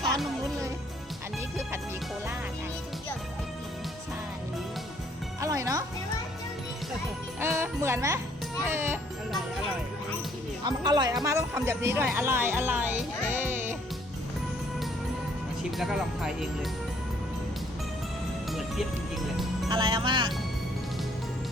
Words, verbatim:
ช้อนตรงนู้นเลยอันนี้คือผัดหมี่โคราชค่ะใช่อร่อยเนาะเออเหมือนไหมเอออร่อยอร่อยอร่อยอาม่าต้องทำแบบนี้ด้วยอร่อยอร่อยเออชิมแล้วก็ลองทายเองเลยเหมือนเทียบจริงๆเลยอะไรอาม่า